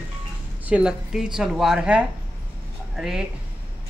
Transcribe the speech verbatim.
सिलक की सलवार है। अरे